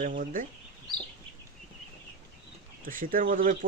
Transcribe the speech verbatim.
মধ্যে তো শীতের মধ্যে